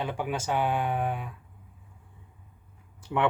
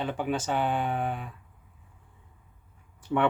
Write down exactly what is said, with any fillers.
lalo pag nasa mga